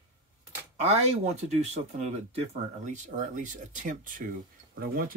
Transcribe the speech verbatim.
I want to do something a little bit different, at least, or at least attempt to. What I want to